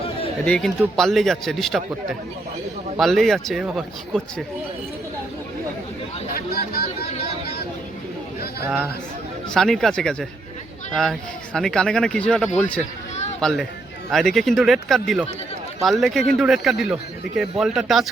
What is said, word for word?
এদিকে কিন্তু পারলেই যাচ্ছে ডিস্টার্ব করতে, পারলেই যাচ্ছে। বাবা কি করছে, সানির কাছে গেছে, সানি কানে কানে কিছু একটা বলছে পারলে। আর এদিকে কিন্তু রেড কার্ড দিল, পারলেকে কিন্তু রেড কার্ড দিল। এদিকে বলটা টাচ